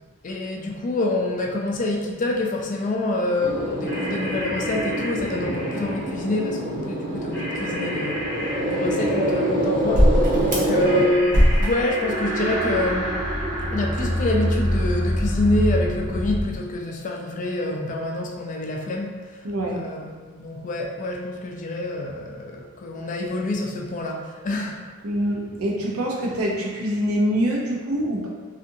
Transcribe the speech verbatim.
Et du coup, on a commencé avec TikTok et forcément, euh, on découvre de nouvelles recettes et tout, et ça donne encore plus envie de cuisiner parce que du coup, t'es obligé de cuisiner des recettes qu'on t'envoie. Donc, euh, ouais, je pense que je dirais qu'on a plus pris l'habitude de, de cuisiner avec le Covid plutôt que de se faire livrer en permanence quand on avait la flemme. Ouais. Euh, donc, ouais, ouais, je pense que je dirais euh, qu'on a évolué sur ce point-là. Et tu penses que tu cuisinais mieux du coup ou pas?